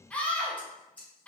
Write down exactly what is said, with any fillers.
(no speech)